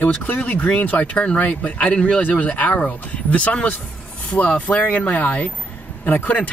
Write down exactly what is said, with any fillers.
It was clearly green, so I turned right, but I didn't realize there was an arrow. The sun was fl uh, flaring in my eye, and I couldn't